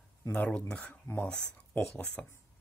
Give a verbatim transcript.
народных масс Охлоса.